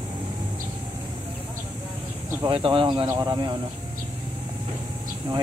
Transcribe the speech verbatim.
Napakita ko lang kung gaano karami ano